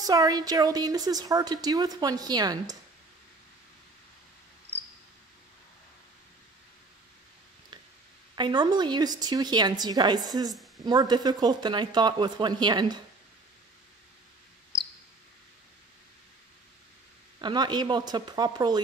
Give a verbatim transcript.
Sorry, Geraldine, this is hard to do with one hand. I normally use two hands, you guys. This is more difficult than I thought with one hand. I'm not able to properly